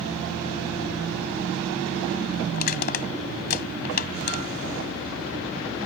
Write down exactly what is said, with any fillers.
(no speech)